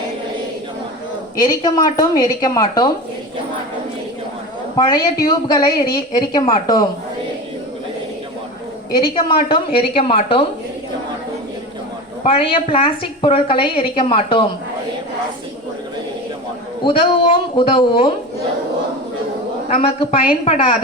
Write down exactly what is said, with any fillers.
எரிக்க மாட்டோம் எரிக்க மாட்டோம் பழைய டியூப்களை எரி எரிக்க மாட்டோம் எரிக்க மாட்டோம் எரிக்க மாட்டோம் பழைய பிளாஸ்டிக் பொருட்களை எரிக்க மாட்டோம் உதவுவோம் உதவுவோம் நமக்கு பயன்படாத